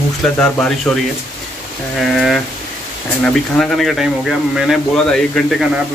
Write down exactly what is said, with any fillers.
मूसलाधार बारिश हो रही है एंड अभी खाना खाने का टाइम हो गया। मैंने बोला था एक घंटे का नैप